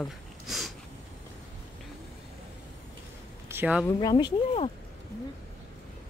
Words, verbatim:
Tja, warum bin ich nie her?